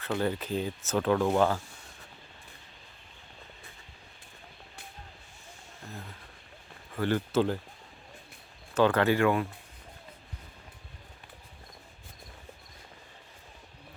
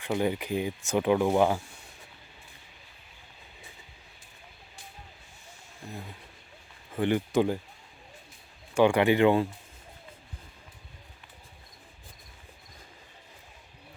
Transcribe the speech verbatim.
ফসলের ক্ষেত, ছোট ডোবা, হলুদ তোলে, তরকারির রং।